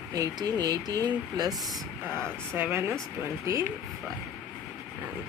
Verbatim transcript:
eighteen, eighteen plus uh, seven is twenty-five. And